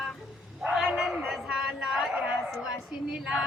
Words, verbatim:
आनंद झाला या सुवासिनीला.